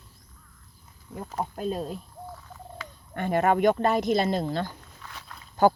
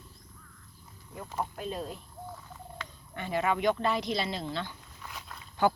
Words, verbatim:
ยกออกไปเลยอ่ะเดี๋ยวเรายกได้ทีละหนึ่งเนาะพอ